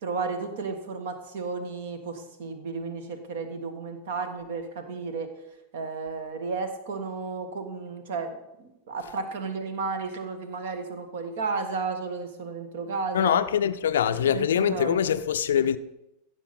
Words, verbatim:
trovare tutte le informazioni possibili, quindi cercherei di documentarmi per capire, eh, riescono, com- cioè attraccano gli animali solo se magari sono fuori casa, solo se sono dentro No, no, casa, anche dentro casa, cioè praticamente come se ok. fosse un episodio